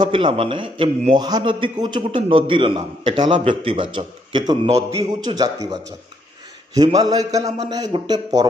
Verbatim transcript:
पिला माने ए महानदी कौच गोटे नदीर नाम एटा हला व्यक्तिवाचक किंतु नदी हूँ जातिवाचक। हिमालय कहला माने गोटे पर्वत